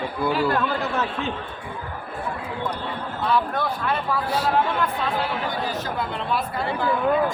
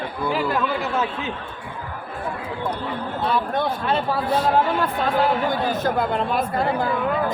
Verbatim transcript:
আপনার সাড়ে পাঁচ হাজার পাবেন না সাত হাজার দুইশো পাবেন মাঝখানে